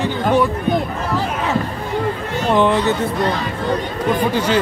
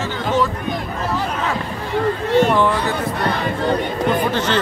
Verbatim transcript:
Oh, oh, look at this, bro. What footage here?